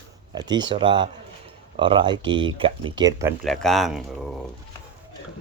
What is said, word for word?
อธิสราอรายกีกะมีเกตพันแปลก้าง